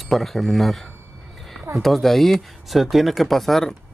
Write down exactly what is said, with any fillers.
para germinar. Entonces de ahí se tiene que pasar